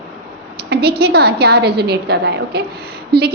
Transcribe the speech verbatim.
देखिएगा क्या रेजोनेट कर रहा है। ओके, लेकिन